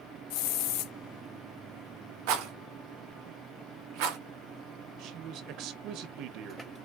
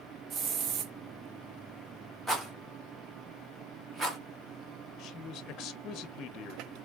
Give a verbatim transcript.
She was exquisitely dear.